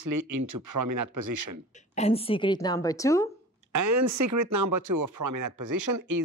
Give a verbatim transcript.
into promenade position. And secret number two? And secret number two of promenade position is